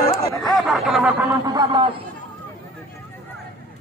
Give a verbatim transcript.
nomor punggung tiga belas.